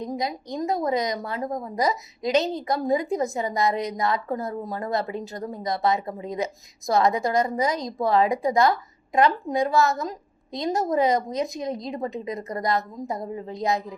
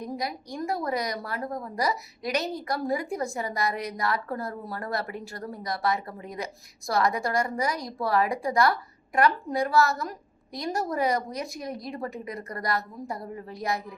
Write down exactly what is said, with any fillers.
Lincoln இந்த ஒரு மனுவை வந்து இடைநீக்கம் நிறுத்தி வச்சிருந்தாரு, இந்த ஆட்கொணர்வு மனுவை அப்படின்றதும் இங்க பார்க்க முடியுது. ஸோ அதை தொடர்ந்து இப்போ அடுத்ததா ட்ரம்ப் நிர்வாகம் இந்த ஒரு முயற்சியில் ஈடுபட்டுக்கிட்டு இருக்கிறதாகவும் தகவல் வெளியாகி இருக்கு.